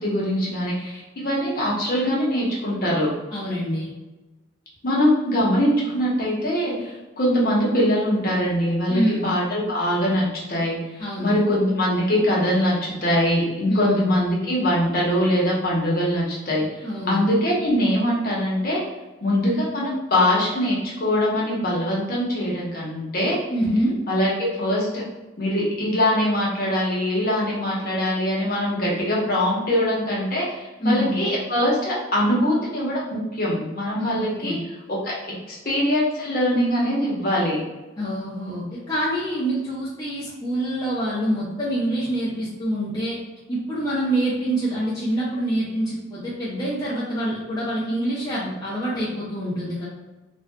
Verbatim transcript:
గురించి గాని, ఇవన్నీ నేచురల్‌గానే నేర్చుకుంటారు. అవునండి. మనం గమనించుకున్నట్టయితే కొంతమంది పిల్లలుంటారండి. వాళ్ళకి హ్మ్. పాటలు బాగా నచ్చుతాయి. అవును. మరి కొంతమందికి కథలు నచ్చుతాయి. హ్మ్. ఇంకొంతమందికి వంటలు లేదా పండుగలు నచ్చుతాయి. అవును. అందుకే నేనేమంటానంటే ముందుగా మనం భాష నేర్చుకోవడం అని బలవంతం చేయడం కంటే, హుహు. వాళ్ళకి ఫస్ట్ మీరు ఇలానే మాట్లాడాలి, ఇలానే మాట్లాడాలి అని మనం గట్టిగా ప్రాంప్ట్ ఇవ్వడం కంటే, హ్మ్. వాళ్ళకి ఫస్ట్ అనుభూతినివ్వడం ముఖ్యం. మనం వాళ్ళకి ఓకే. ఒక ఎక్స్‌పీరియన్స్ లెర్నింగ్ అనేది ఇవ్వాలి. ఓహో! ఓకే. కానీ మీరు చూస్తే ఈ స్కూల్‌లో వాళ్ళు మొత్తం ఇంగ్లీష్ నేర్పిస్తూ ఉంటే, ఇప్పుడు మనం నేర్పించ అంటే చిన్నప్పుడు నేర్పించకపోతే పెద్దయిన తర్వాత వాళ్ళు కూడా వాళ్ళకి ఇంగ్లీషే అర్ అలవాటయిపోతూ ఉంటుంది కదా!